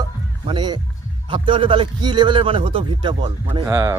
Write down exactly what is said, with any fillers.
মানে ভাবতে পারছো তাহলে কি লেভেলের মানে হতো ভিড়টা বল মানে